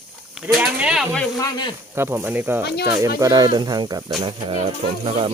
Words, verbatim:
ครับผมอันนี้ก็จ่าเอ็มก็ได้เดินทางกลับแล้วนะครับผมแล้วก็